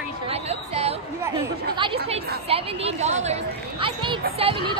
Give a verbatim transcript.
Are you sure? I hope so. Because I just paid seventy dollars. I paid seventy dollars.